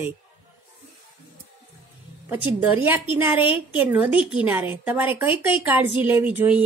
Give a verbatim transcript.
પછી દરિયા કિનારે કે નદી કિનારે તમારે કઈ કઈ કાળજી લેવી જોઈએ?